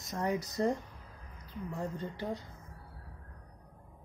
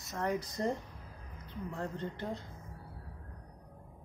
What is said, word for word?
side से vibrator